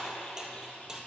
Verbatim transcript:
(no speech)